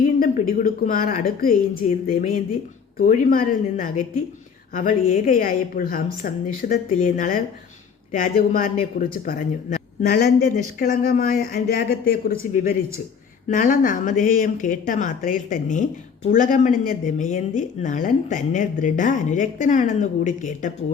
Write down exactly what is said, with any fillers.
വീണ്ടും പിടികൊടുക്കുമാർ അടുക്കുകയും ചെയ്ത് ദമയന്തി തോഴിമാരിൽ നിന്ന് അകറ്റി. അവൾ ഏകയായപ്പോൾ ഹംസം നിഷധത്തിലെ നളൻ രാജകുമാരനെ കുറിച്ച് പറഞ്ഞു. നളന്റെ നിഷ്കളങ്കമായ അനുരാഗത്തെക്കുറിച്ച് വിവരിച്ചു. നളനാമധേയം കേട്ട മാത്രയിൽ തന്നെ പുളകമണിഞ്ഞ ദമയന്തി നളൻ തന്നെ ദൃഢ അനുരക്തനാണെന്ന് കൂടി കേട്ടപ്പോൾ